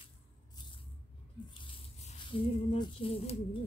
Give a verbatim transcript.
Emir bunlar içine girdi.